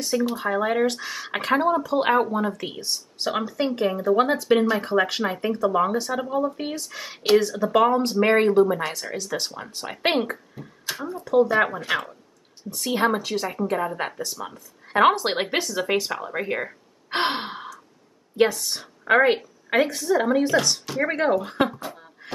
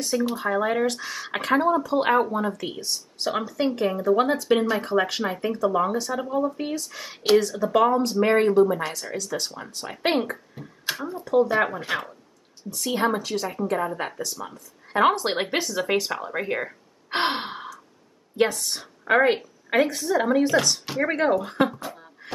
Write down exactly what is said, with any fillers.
single highlighters, I kind of want to pull out one of these. So I'm thinking the one that's been in my collection, I think the longest out of all of these, is the Balm's Mary Luminizer, is this one. So I think I'm going to pull that one out and see how much use I can get out of that this month. And honestly, like, this is a face palette right here. Yes. All right. I think this is it. I'm going to use this. Here we go.